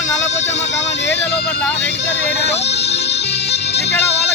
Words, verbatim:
నల్లపోచమ్మ కావాలి ఏరియా లోపల రెడ్డి ఏరియాలో ఇక్కడ వాళ్ళ